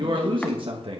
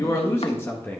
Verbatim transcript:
You are losing something.